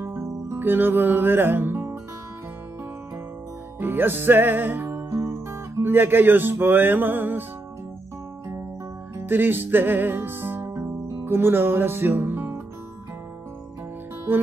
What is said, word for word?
que no volverán. Y ya sé de aquellos poemas tristes como una oración,